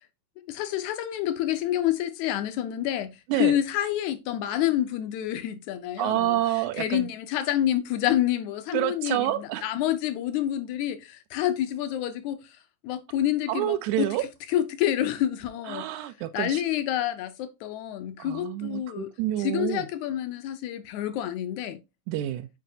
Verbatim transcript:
사실 사장님도 크게 신경을 쓰지 않으셨는데 그 네. 사이에 있던 많은 분들 있잖아요. 뭐 어 약간 대리님, 차장님, 부장님, 뭐 상무님 이 그렇죠. 나 나머지 모든 분들이 다 뒤집어져 가지고 막 아 본인들끼리 막 그래요? "어떻게, 어떻게, 어떻게." 이러면서 약간 시 난리가 났었던 아 그것도 지금 그렇군요. 생각해 보면은 사실 별거 아닌데 네.